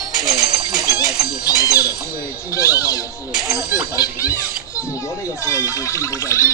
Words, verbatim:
呃，自主化程度差不多的，因为京东的话也是逐步在主流的一个时候也是进步在。